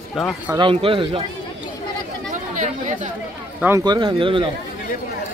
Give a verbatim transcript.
자, 라운 꺼내서 자. 라운 꺼내서 한 여름에 나와.